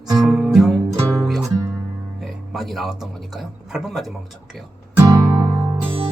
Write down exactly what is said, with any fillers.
삼 영, 오 영 네, 많이 나왔던 거니까요. 팔 번 마디만 한번 쳐볼게요.